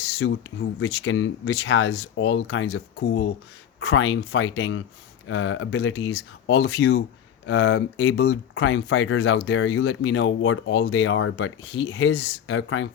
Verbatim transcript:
suit who which can which has all kinds of cool crime fighting uh, abilities. All of you um, able crime fighters out there, you let me know what all they are. But he his uh, crime